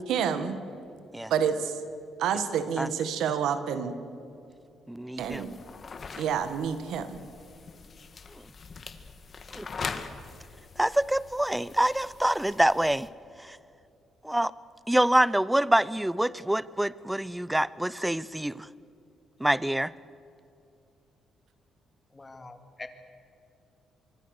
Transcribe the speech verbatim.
him, yeah. but it's us that needs us. to show up and meet and, him. Yeah, meet him. That's a good point. I never thought of it that way. Well, Yolanda, what about you? What what what what do you got? What says to you, my dear?